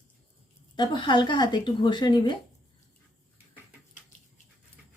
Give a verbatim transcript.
তারপর হালকা হাতে একটু ঘষে নিবে।